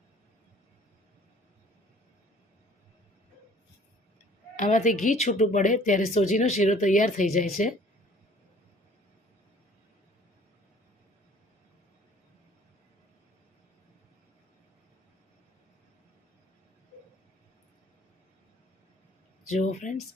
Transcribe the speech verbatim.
આમાંથી ઘી છૂટું પડે ત્યારે સોજીનો શીરો તૈયાર થઈ જાય છે. જુઓ ફ્રેન્ડ્સ,